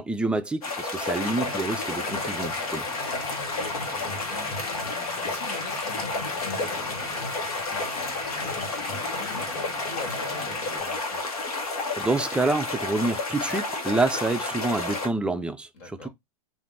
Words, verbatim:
idiomatique parce que ça limite les risques de confusion, justement. Dans ce cas-là, en fait, revenir tout de suite, là, ça aide souvent à détendre l'ambiance. Surtout D'accord.